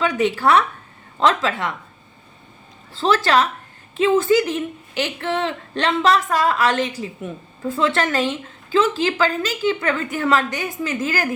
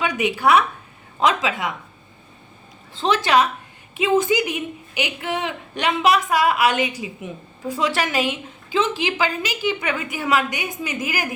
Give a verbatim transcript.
पर देखा और पढ़ा। सोचा कि उसी दिन एक लंबा सा आलेख लिखूं, फिर सोचा नहीं, क्योंकि पढ़ने की प्रवृत्ति हमारे देश में धीरे धीरे